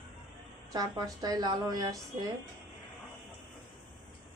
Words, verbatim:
চার পাঁচটায় লাল হয়ে আসছে।